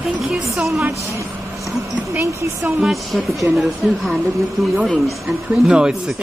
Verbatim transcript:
Thank you so much. Thank you so much. Each step generously handed you through your rooms and twenty. No, it's okay.